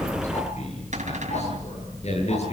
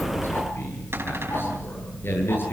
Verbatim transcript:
Yeah, it needs to be